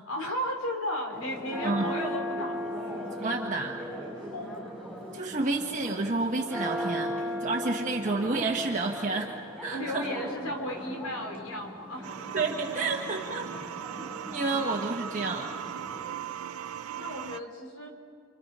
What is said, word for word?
啊，真的，你你连朋友都不打？从来不打，就是微信，有的时候微信聊天，就而且是那种留言式聊天。留言是像回 email 一样吗？对，因为我都是这样。